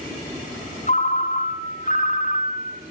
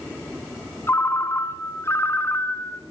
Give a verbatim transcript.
(no speech)